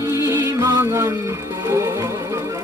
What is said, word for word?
희망 안고